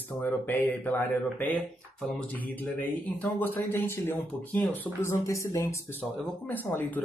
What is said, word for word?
questão europeia e pela área europeia, falamos de Hitler aí, então eu gostaria de a gente ler um pouquinho sobre os antecedentes, pessoal. Eu vou começar uma leitura